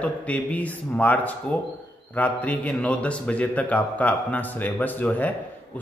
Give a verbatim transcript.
तो तेईस मार्च को रात्रि के नौ दस बजे तक आपका अपना सिलेबस जो है